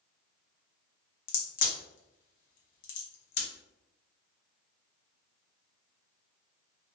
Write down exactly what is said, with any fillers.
(no speech)